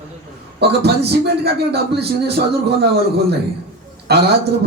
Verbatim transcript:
ఒక పది సిమెంట్ కట్టిన డబ్బులు ఇచ్చింది చదువుకున్నాం అనుకుంది. ఆ రాత్రి